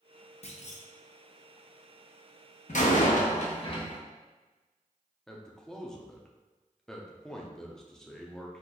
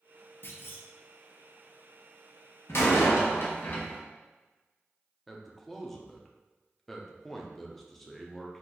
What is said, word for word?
At the close of it, at the point, that is to say, Mark